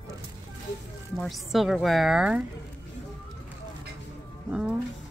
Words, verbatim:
More silverware. Oh,